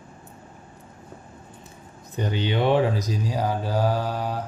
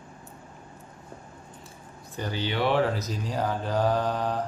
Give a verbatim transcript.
stereo, dan di sini ada